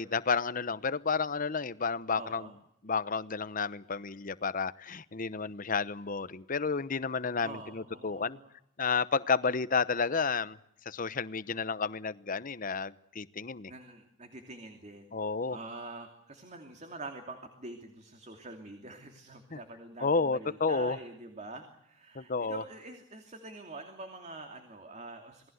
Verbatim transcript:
kita parang ano lang, pero parang ano lang, eh, parang background Oo. background na lang naming pamilya para hindi naman masyadong boring. Pero hindi naman na namin Oo. tinututukan na pagkabalita talaga sa social media na lang kami nag-ano, eh, nagtitingin, eh. Nan nagtitingin din. Oo. Ah, kasi man minsan marami pang updated dun sa social media kaysa sa pinapanood nating Oo, balita, totoo. eh, 'di ba? Ikaw, Totoo. eh, is sa tingin mo ano bang mga ano, ah,